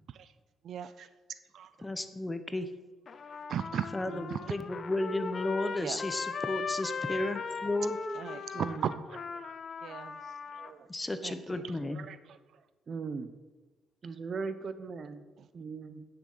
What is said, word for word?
Yeah, Pastor Wiki. Father, we think of William, Lord, as yeah. he supports his parents, Lord. Right. Mm. Yes. He's such Thank a good you. man. Mm. He's a very good man. Mm.